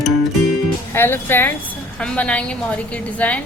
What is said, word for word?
Hello friends, हम बनाएंगे मोहरी की डिज़ाइन।